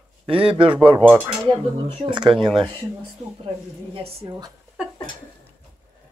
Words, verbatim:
И бешбармак из конины.